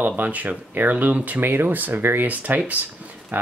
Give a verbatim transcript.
A bunch of heirloom tomatoes of various types. Uh,